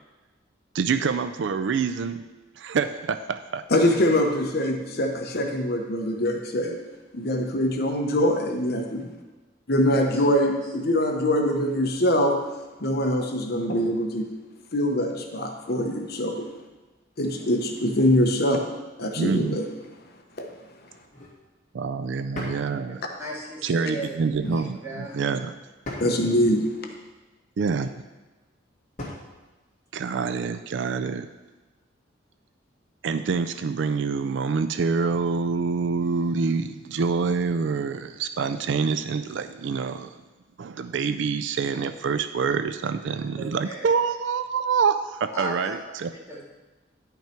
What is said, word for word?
Did you come up for a reason? I just came up to say, second what Brother Derek said. You got to create your own joy. You have to. If you're not joy, if you don't have joy within yourself, no one else is going to be able to fill that spot for you. So it's it's within yourself, absolutely. Oh yeah, yeah. Charity begins at home. Yeah. That's indeed. Yeah. Got it. Got it. And things can bring you momentarily joy or spontaneous, and like, you know, the baby saying their first word or something. You're like, oh, right? So,